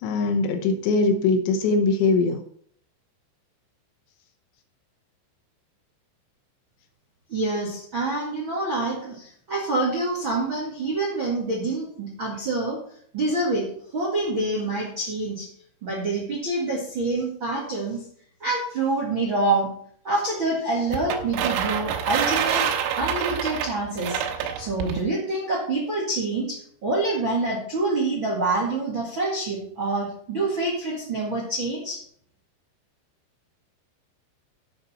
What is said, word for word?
And did they repeat the same behavior? Yes, and you know, like I forgave someone even when they didn't observe, deserve it, hoping they might change. But they repeated the same patterns and proved me wrong. After that, I learned me to give ultimate, unlimited chances. So, do you think a people change only when uh, truly the value the friendship, or do fake friends never change?